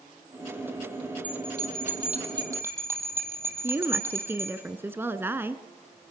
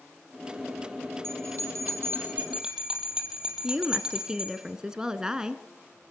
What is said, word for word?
You must have seen a difference as well as I.